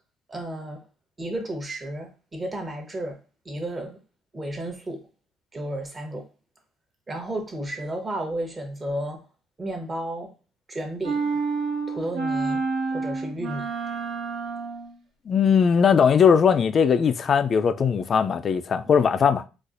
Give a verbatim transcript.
呃，一个主食，一个蛋白质，一个维生素，就是三种。然后主食的话，我会选择面包、卷饼、土豆泥或者是玉米。嗯，那等于就是说你这个一餐，比如说中午饭吧，这一餐或者晚饭吧，